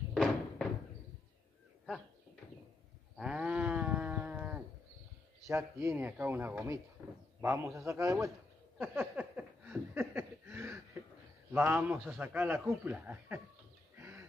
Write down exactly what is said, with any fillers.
Ha. Ah, ya tiene acá una gomita. Vamos a sacar de vuelta. Vamos a sacar la cúpula.